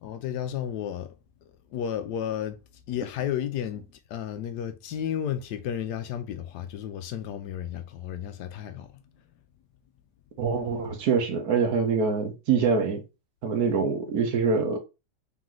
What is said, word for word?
然后再加上我我我也还有一点呃那个基因问题，跟人家相比的话，就是我身高没有人家高，人家实在太高了。哦，确实，而且还有那个肌纤维，他们那种，尤其是